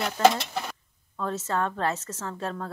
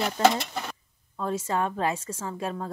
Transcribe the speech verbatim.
जाता है और इसे आप राइस के साथ गर्मा